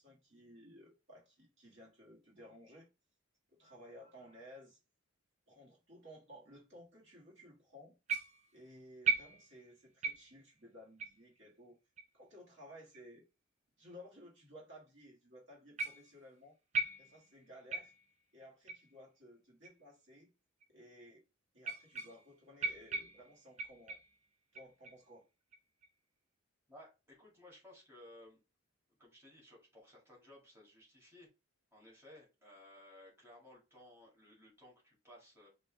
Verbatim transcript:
qui, bah, qui, qui vient te, te déranger. Travailler à ton aise, prendre tout ton temps, le temps que tu veux, tu le prends. Et vraiment, c'est c'est très chill, tu mets de la musique et tout. Quand tu es au travail, c'est. Tout d'abord, tu tu dois t'habiller, tu dois t'habiller professionnellement. Et ça, c'est galère. Et après, tu dois te, te déplacer. Et, et après, tu dois retourner. Et vraiment, c'est en comment. Toi, t'en penses quoi? Ouais, écoute, moi je pense que, comme je t'ai dit, sur- pour certains jobs, ça se justifie. En effet, euh, clairement, le temps, le, le temps que tu passes